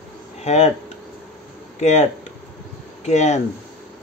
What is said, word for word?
hat, cat, can.